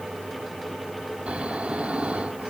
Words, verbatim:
(no speech)